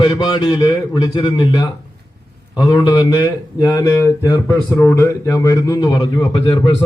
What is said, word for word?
പരിപാടിയിൽ വിളിച്ചിരുന്നില്ല. അതുകൊണ്ട് തന്നെ ഞാൻ ചെയർപേഴ്സണോട് ഞാൻ വരുന്നു എന്ന് പറഞ്ഞു. അപ്പൊ ചെയർപേഴ്സൺ